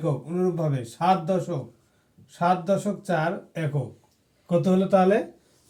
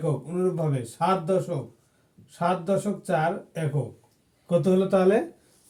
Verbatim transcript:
একক। অনুরূপভাবে সাত দশক সাত দশক চার একক কত হলো তাহলে